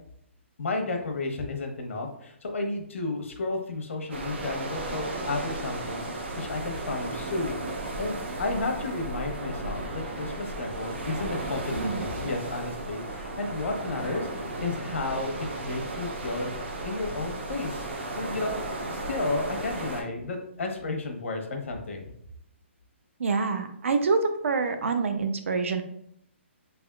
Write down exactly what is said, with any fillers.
my declaration isn't enough. So I need to scroll through social media and look for other samples which I can find soon. And I have to remind myself that Christmas decor isn't the quantity, yes, honestly. And what matters is how it makes you feel in your own place. You know, still, I can't deny that aspiration boards are something. Yeah, I do look for online inspiration